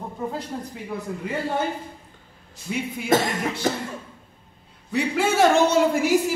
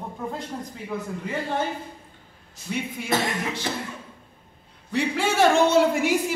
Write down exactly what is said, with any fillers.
For professional speakers in real life, we fear rejection. We play the role of an easy